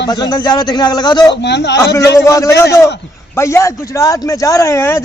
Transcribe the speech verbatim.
पसंद जा रहा है, देखने आग लगा दो, अपने लोगों को आग लगा दो। भैया गुजरात में जा रहे हैं,